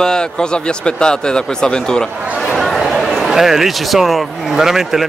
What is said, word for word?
Cosa vi aspettate da questa avventura? Eh, lì ci sono veramente le